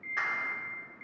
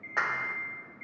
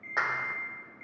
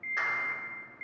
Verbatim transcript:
(no speech)